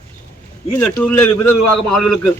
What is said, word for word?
ഈ നെട്ടൂരിലെ വിവിധ വിഭാഗം ആളുകൾക്ക്